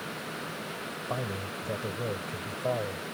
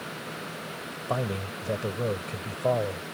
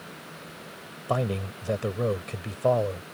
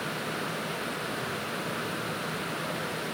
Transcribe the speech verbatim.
finding that the road could be followed.